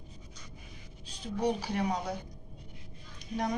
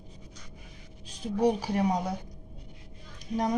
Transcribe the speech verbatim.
Üstü bol kremalı. İnanın